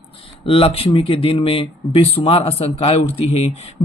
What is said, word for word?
लक्ष्मी के दिन में बेशुमार आशंकाएं उठती है।